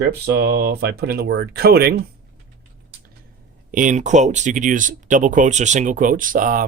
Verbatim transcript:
script. So if I put in the word coding in quotes, you could use double quotes or single quotes. Um,